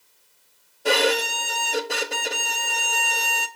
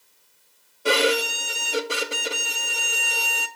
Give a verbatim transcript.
(no speech)